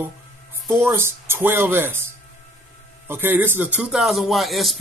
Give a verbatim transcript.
Force twelve S. Okay, this is a two thousand watt S P